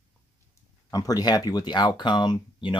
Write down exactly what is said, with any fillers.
I'm pretty happy with the outcome. You know,